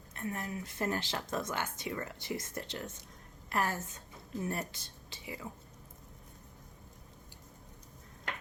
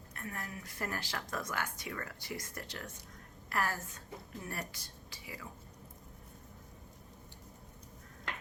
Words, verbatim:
And then finish up those last two row, two stitches as knit two.